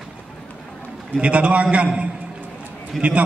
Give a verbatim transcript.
Kita doakan, kita